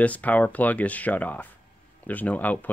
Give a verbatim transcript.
This power plug is shut off. There's no output.